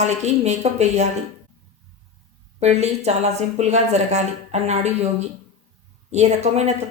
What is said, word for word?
వాళ్ళకి మేకప్ వేయాలి, పెళ్ళి చాలా సింపుల్గా జరగాలి అన్నాడు యోగి. ఏ రకమైన